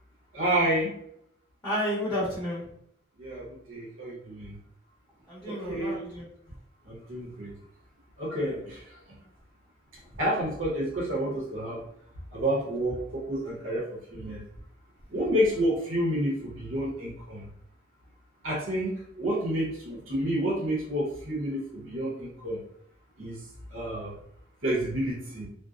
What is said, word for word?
Hi. Hi, good afternoon. Yeah, good day. How you doing? I'm doing well. How are Okay, you doing? I'm doing great. Okay, I have some discuss- a discussion I want us to have about work, purpose, and career fulfillment. What makes work feel meaningful beyond income? I think what makes to me what makes work feel meaningful beyond income is uh, flexibility.